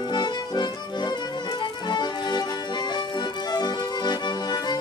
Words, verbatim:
(no speech)